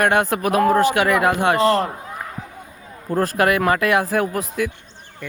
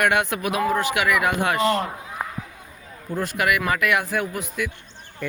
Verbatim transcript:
এটা আছে প্রথম পুরস্কার এই রাজহাঁস পুরস্কারে মাঠে আছে উপস্থিত।